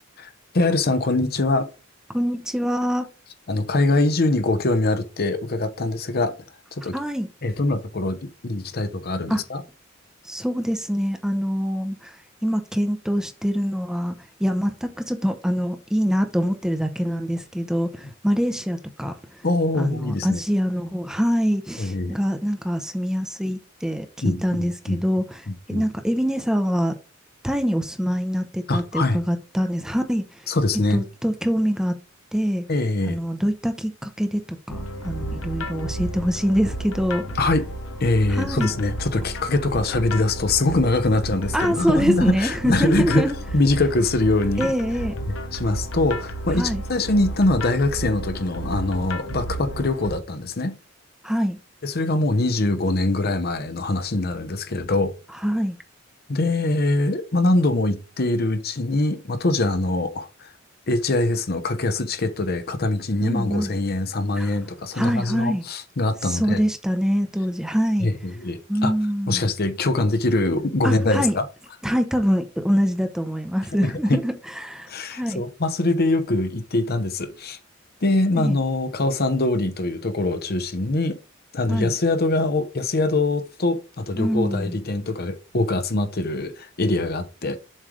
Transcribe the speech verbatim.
エーアール さん、こんにちは。こんにちは。あの、海外移住にご興味あるって伺ったんですが、ちょっと、はい。えーどんなところに行きたいとかあるんですあ、か？そうですね。あの、今検討してるのは、いや、全くちょっと、あの、いいなと思ってるだけなんですけど、マレーシアとか、おー、いいであの、アすね。ジアの方、はい、えーが、なんか住みやすいってうん、聞いたんでうん、うん、すけど、えうん。なんか、エビネさんは、タイにお住まいになってたあ、ってはい。伺ったんです。はい。そうですえっと、ね。と、興味があって、あえの、どういったきっかけでとか、あの、いろいろ教えてほしいんですけど、ーはい。えーそうはい。ですね。ちょっときっかけとか喋り出すとすごく長くなっちゃうんですけど、あ、そうですね。なるべく短くするようえにえ、ええ、しますと、まあ、一番はい、最初に行ったのは大学生の時の、あの、バックパック旅行だったんですね。はい、で、それがもうにじゅうごねんぐらい前の話になるんですけれど、はい、で、まあ、何度も行っているうちに、まあ、当時はあの、エイチアイエス の格安チケットで片道2万うんうん。ごせん円、さんまん円とか、そんなはい、感じのはい。があったのそうでで、したね、当時。はええい。ええうあ、もしん。かして共感できるごあ、年代ではい。すか？はい、多分同じだと思います。はい。そう、まあ、それでよく行っていたんです。で、まあ、あね、の、カオさん通りというところを中心に、あの、はい。安宿が、お安宿と、あとう旅行代ん。理店とか多く集まっているエリアがあって、